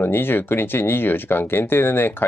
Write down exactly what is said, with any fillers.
にじゅうくにちにじゅうよじかん限定でね、開